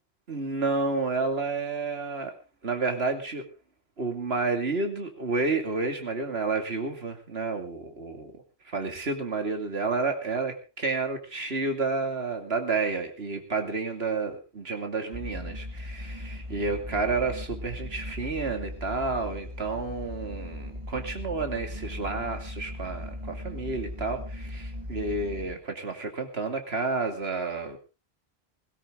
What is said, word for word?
Não, ela é. Na verdade, o marido, o ex- o ex-marido, né? Ela é viúva, né? O, o falecido marido dela era, era quem era o tio da, da Déia e padrinho da, de uma das meninas. E o cara era super gente fina e tal, então continua, né, esses laços com a, com a família e tal. E continua frequentando a casa,